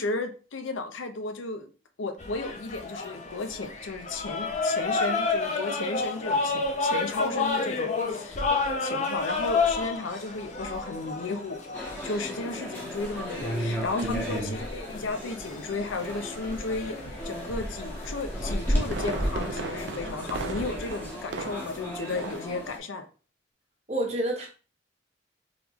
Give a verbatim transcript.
时对电脑太多，就我我有一点就是脖前就是前前伸，就是脖前伸这种前前超伸的这种情况，然后时间长了就会有的时候很迷糊，就实际上是颈椎的问题。然后他们说其实瑜伽对颈椎还有这个胸椎整个脊柱脊柱的健康其实是非常好的。你有这种感受吗？就你觉得有些改善？我觉得它